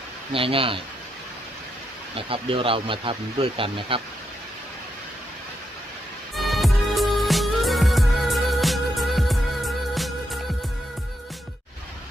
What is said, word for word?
ง่ายๆนะครับเดี๋ยวเรามาทำด้วยกันนะครับ